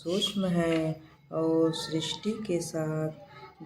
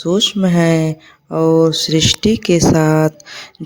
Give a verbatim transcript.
सूक्ष्म है और सृष्टि के साथ